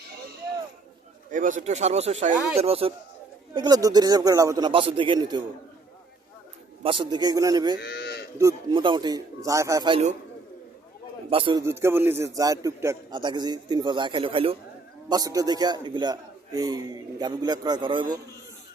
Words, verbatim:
এই বাছুরটা সার বাছুর সাড়ে বাছুর এগুলো দুধের হিসাব করে লাভ হতো না, বাছুর দেখে নিতে হবে। বাছুর দেখে এগুলো নেবে, দুধ মোটামুটি যায় ফাই ফাইলো, বাছুরের দুধ কেবল নিজে যায় টুকটাক আধা কেজি তিন পা যা খাইলো খাইলো, বাছুরটা দেখে এগুলা এই গাভিগুলা ক্রয় করা হইব।